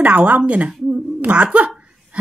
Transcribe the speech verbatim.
đầu ông vậy nè, mệt quá.